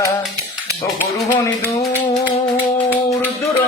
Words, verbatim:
ও গুরুবনি দূর দূর